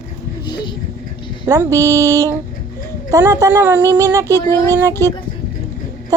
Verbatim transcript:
Lambing. Tana, tana, mamimi na kit, mimi na kit.